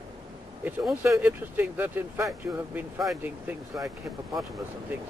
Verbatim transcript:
It's also interesting that in fact you have been finding things like hippopotamus and things